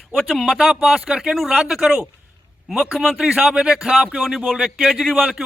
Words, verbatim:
ਉਹ 'ਚ ਮਤਾ ਪਾਸ ਕਰਕੇ ਇਹਨੂੰ ਰੱਦ ਕਰੋ। ਮੁੱਖ ਮੰਤਰੀ ਸਾਹਿਬ ਇਹਦੇ ਖਿਲਾਫ ਕਿਉਂ ਨਹੀਂ ਬੋਲ ਰਹੇ? ਕੇਜਰੀਵਾਲ ਕਿਉਂ